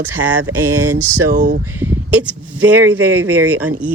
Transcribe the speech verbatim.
have, and so it's very, very, very uneven.